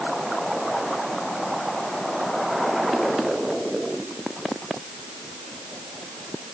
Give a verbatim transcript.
(no speech)